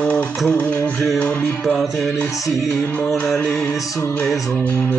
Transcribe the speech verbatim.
congé en bipartène et si m'en aller sous raison.